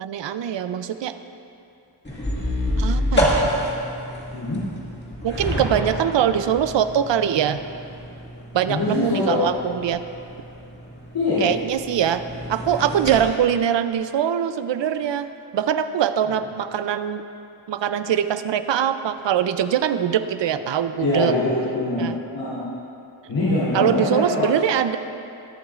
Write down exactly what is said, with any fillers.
Aneh-aneh ya, maksudnya apa ya? Mungkin kebanyakan kalau di Solo soto kali ya. Banyak nemu nih kalau aku lihat. Kayaknya sih ya. Aku aku jarang kulineran di Solo sebenarnya. Bahkan aku nggak tahu nam- makanan makanan ciri khas mereka apa. Kalau di Jogja kan gudeg gitu ya, tahu Iya, gudeg. iya. Nah, Nah, ini kalau di Solo gambarnya apa? sebenarnya ada